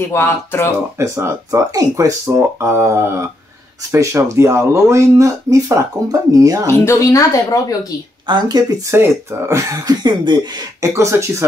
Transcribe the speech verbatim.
quattro. Esatto, e in questo uh, special di Halloween mi farà compagnia anche... Indovinate proprio chi? Anche Pizzetta. Quindi, e cosa ci sarà?